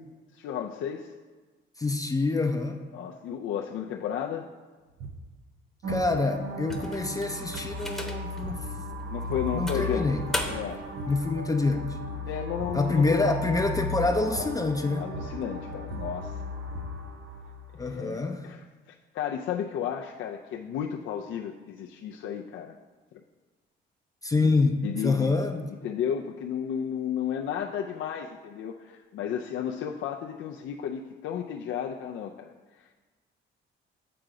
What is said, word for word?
Assistiu Round seis? Assisti, aham. Nossa, e o- a segunda temporada? Cara, eu comecei a assistir e não, Não foi, não, não, não não foi bem. terminei. Não fui muito adiante. É, é, não, A não foi primeira, a primeira temporada é alucinante, né? alucinante, cara. Nossa. Aham. Cara, e sabe o que eu acho, cara? Que é muito plausível existir isso aí, cara. De, Sim, de- de- aham. entendeu? Porque não, não, não é nada demais, entendeu? Mas assim, a não ser o fato de ter uns ricos ali que estão entediados, cara, não, cara.